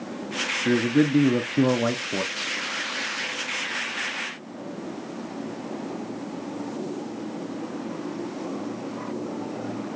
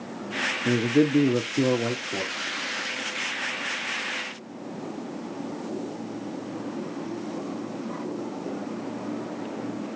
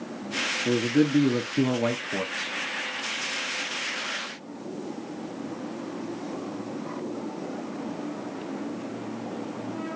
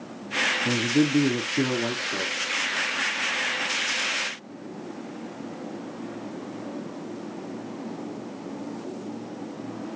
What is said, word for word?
There's a good view of pure white quartz.